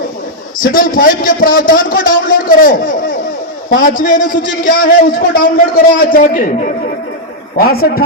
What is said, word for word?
Schedule five के प्रावधान को डाउनलोड करो, पांचवी अनुसूची क्या है उसको डाउनलोड करो आज जाके वहां से।